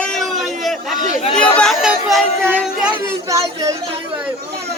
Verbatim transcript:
You